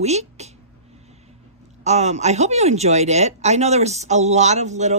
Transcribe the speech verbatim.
week. Um, I hope you enjoyed it. I know there was a lot of little